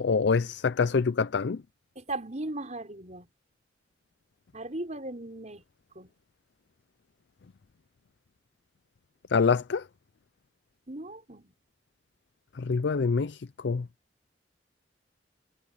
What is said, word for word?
¿O, o es acaso Yucatán? Está bien más arriba, arriba de México. ¿Alaska? No, Arriba de México.